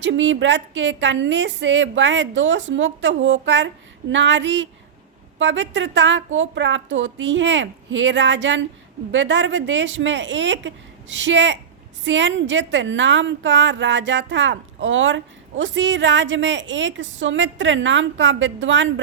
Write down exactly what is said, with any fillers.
पंचमी व्रत के करने से वह दोष मुक्त होकर नारी पवित्रता को प्राप्त होती हैं। हे राजन, विदर्भ देश में एक श्येनजित नाम का राजा था और उसी राज्य में एक सुमित्र नाम का विद्वान